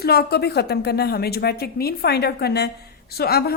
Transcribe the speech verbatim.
Clock को भी ख़त्म करना है, हमें ज्योमेट्रिक मीन फाइंड आउट करना है। सो अब